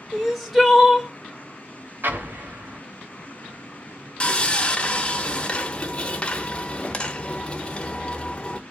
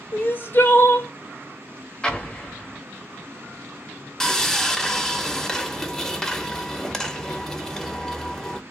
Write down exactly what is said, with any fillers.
Please don't.